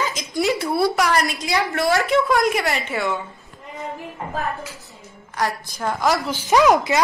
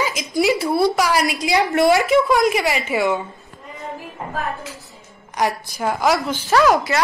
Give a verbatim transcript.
इतनी धूप बाहर निकली, आप ब्लोअर क्यों खोल के बैठे हो? मैं अभी बाथरूम से। अच्छा, और गुस्सा हो क्या?